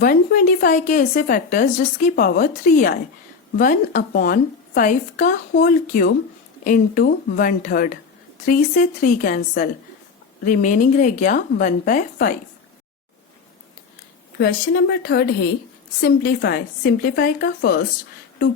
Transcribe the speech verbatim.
One twenty five के ऐसे factors जिसकी पावर थ्री आए, वन अपॉन फाइव का whole cube into one third, three से थ्री कैंसल, रिमेनिंग रह गया one by five. Question number third है सिंप्लीफाई। सिंप्लीफाई का फर्स्ट टू